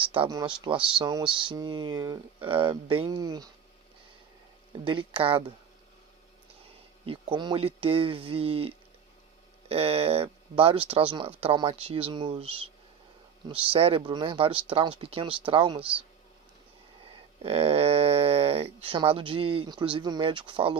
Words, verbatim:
estava numa situação assim é, bem delicada, e como ele teve é, vários trauma, traumatismos no cérebro, né, vários traumas, pequenos traumas, é, chamado de, inclusive o médico falou